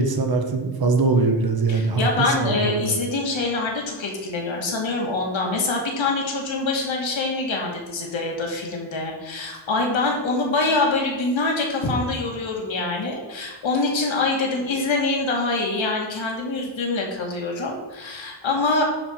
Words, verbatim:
standartın fazla oluyor biraz yani. Ya ben e, izlediğim şeylerde çok etkileniyorum. Sanıyorum ondan. Mesela bir tane çocuğun başına bir şey mi geldi dizide ya da filmde? Ay ben onu bayağı böyle günlerce kafamda yoruyorum yani. Onun için ay dedim izlemeyeyim daha iyi. Yani kendimi üzdüğümle kalıyorum. Ama